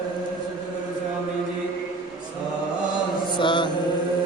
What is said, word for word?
ਸਾਹਿਬ।